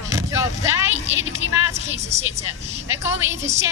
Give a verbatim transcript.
Terwijl wij in de klimaatcrisis zitten. Wij komen in verzet.